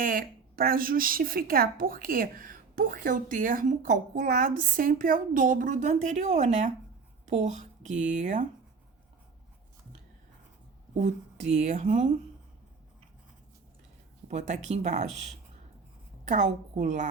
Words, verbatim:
é para justificar. Por quê? Porque o termo calculado sempre é o dobro do anterior, né? Porque o termo, vou botar aqui embaixo, calculado